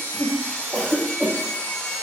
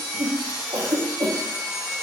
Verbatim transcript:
(no speech)